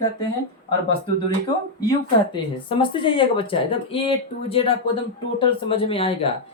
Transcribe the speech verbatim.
कहते हैं और वस्तु दूरी को यू कहते हैं। समझते जाइएगा बच्चा, एकदम ए टू जेड आपको एकदम टोटल समझ में आएगा।